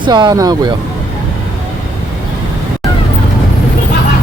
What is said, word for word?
싸나고요.